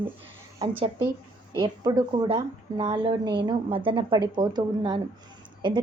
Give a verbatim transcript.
అని చెప్పి ఎప్పుడు కూడా నాలో నేను మదన పడిపోతూ ఉన్నాను. ఎందుకంటే